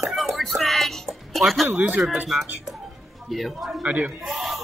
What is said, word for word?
Forward smash. Oh, I play loser of this match. You do? I do.